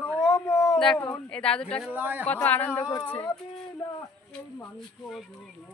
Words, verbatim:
দেখো এই দাদুটা কত আনন্দ করছে।